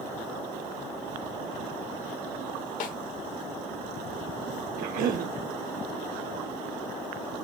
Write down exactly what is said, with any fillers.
(no speech)